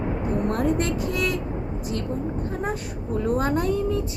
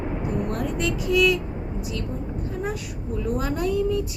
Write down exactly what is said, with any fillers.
তোমার দেখে জীবনখানা ষোলো আনাই মিছে।